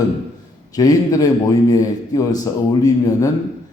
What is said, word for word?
죄인들의 모임에 끼어서 어울리면은